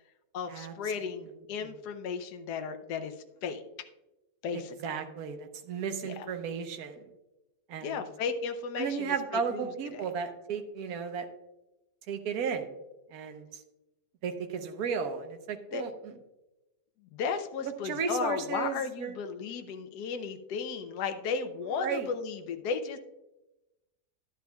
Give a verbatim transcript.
of spreading Absolutely. information that are that is fake, basically. Exactly, that's Yeah. misinformation, Yeah, and fake and then you information is have fake gullible news people today. that take, you know, that take it in, and they think it's real, and it's like, That "Well, mm, that's what's look at your bizarre. Why are resources, you you're" believing anything? Like, they wanna Right. believe it. They just